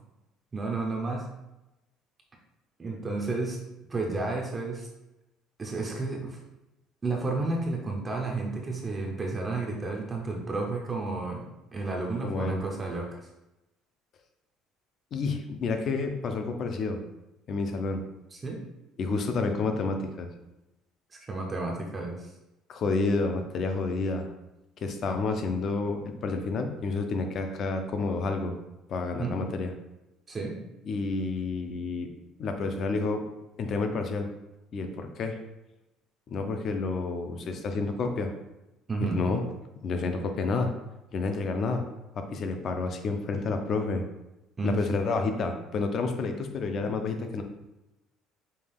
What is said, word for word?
No, no, no más. Entonces, pues ya eso es, es, es que la forma en la que le contaba a la gente que se empezaron a gritar tanto el profe como el alumno fue una Igual. cosa de locas. Y mira que pasó algo parecido en mi salón. ¿Sí? Y justo también con matemáticas. Es que matemáticas. Jodido, materia jodida. Que estábamos haciendo el parcial final y uno tenía que sacar como dos algo para ganar la ¿Mm? materia. Sí. Y la profesora le dijo, entreguemos el parcial. ¿Y el por qué? No, porque lo, se está haciendo copia. Y él, Ujú. no, yo no estoy haciendo copia de nada. Yo no voy a entregar nada. Papi se le paró así enfrente a la profe. La profesora era bajita. Pues nosotros éramos peladitos, pero ella era más bajita que no.